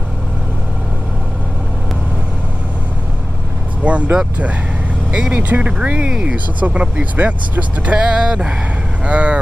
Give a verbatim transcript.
It's warmed up to eighty-two degrees. Let's open up these vents just a tad. Uh,